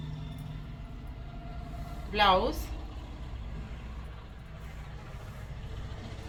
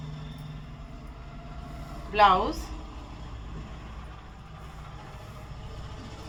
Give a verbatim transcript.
blouse,